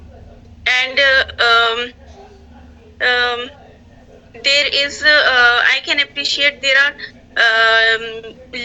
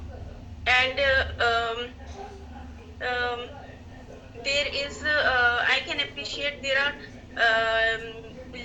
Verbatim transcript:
and uh, um, um, there is uh, I can appreciate there are um,